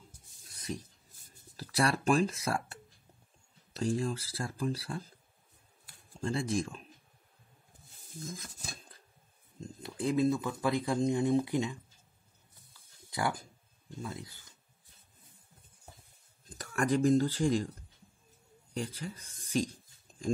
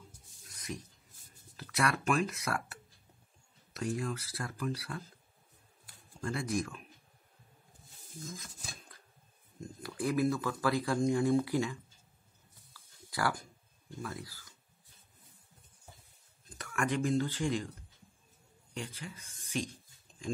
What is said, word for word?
सी, तो चार पॉइंट सात, तो यहाँ से चार पॉइंट सात मेरा जीरो। तो ए बिंदु पर परिकरणी आणि मूकीने चाप मारीशुं। तो आ जे बिंदु छे ए छे सी।